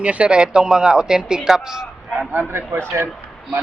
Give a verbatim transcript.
Nyo sir, itong mga authentic cups one hundred percent